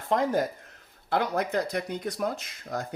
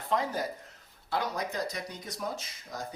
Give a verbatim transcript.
I find that I don't like that technique as much. I think